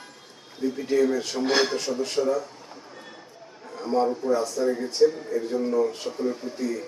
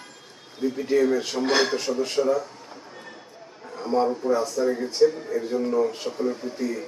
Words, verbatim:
বিপিটিএম এর সম্মানিত সদস্যরা আমার উপরে আস্থা রেখেছেন, এর জন্য সকলের প্রতি